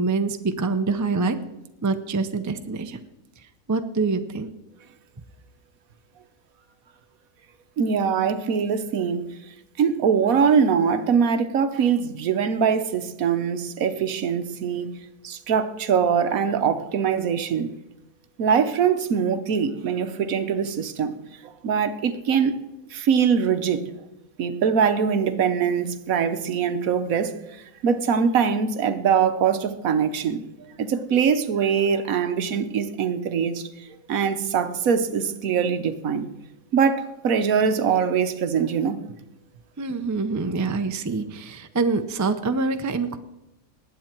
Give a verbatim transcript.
Moments become the highlight, not just the destination. What do you think? Yeah, I feel the same. And overall, North America feels driven by systems, efficiency, structure, and the optimization. Life runs smoothly when you fit into the system, but it can feel rigid. People value independence, privacy, and progress, but sometimes at the cost of connection. It's a place where ambition is encouraged and success is clearly defined, but pressure is always present, you know. Hmm, hmm, hmm. Yeah, I see. And South America in